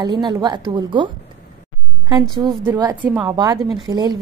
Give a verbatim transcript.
علينا الوقت والجهد. هنشوف دلوقتي مع بعض من خلال